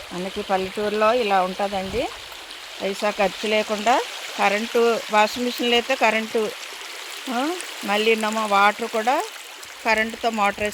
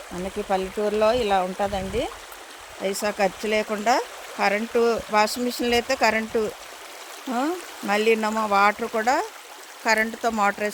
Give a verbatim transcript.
మనకి పల్లెటూరులో ఇలా ఉంటుందండి. పైసా ఖర్చు లేకుండా కరెంటు వాషింగ్ మిషన్లు అయితే కరెంటు, మళ్ళీ ఏమో వాటర్ కూడా కరెంటుతో మోటార్